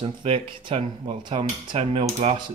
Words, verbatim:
and thick, ten well ten, ten mil glass.